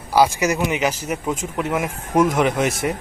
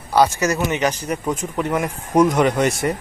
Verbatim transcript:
আজকে দেখুন এই গাছটিতে প্রচুর পরিমাণে ফুল ধরে হয়েছে।